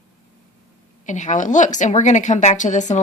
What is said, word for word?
and how it looks. And we're going to come back to this in a